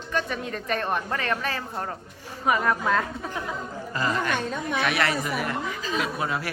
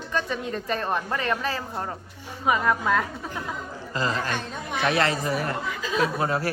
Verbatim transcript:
ก็จะมีแต่ใจอ่อนไม่ได้กำไรให้เขาหรอกหัวงับมาใช้ใหญ่เธอเป็นคนประเภท